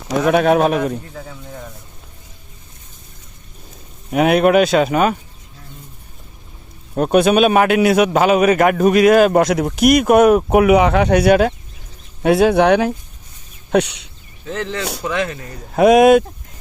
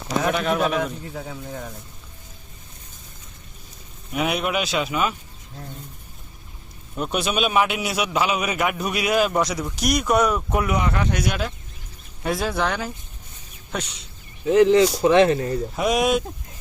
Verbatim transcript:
এই কটা কার ভালো করি হ্যাঁ এই কটাই শেষ না ও কইছে বলে মাটির নিচত ভালো করে গাছ ঢুকি দিয়ে বসে দিব কি করলো আকাশ এই জায়গাটা এই যে যায় নাই এই লেজ ফোড়াই হয়নি এই যে